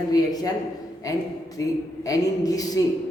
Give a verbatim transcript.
reaction and, and in this scene